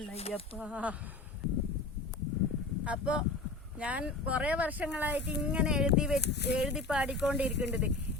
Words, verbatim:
അയ്യപ്പാ. അപ്പൊ ഞാൻ കുറെ വർഷങ്ങളായിട്ട് ഇങ്ങനെ എഴുതി എഴുതി പാടിക്കൊണ്ടിരിക്കേണ്ടത്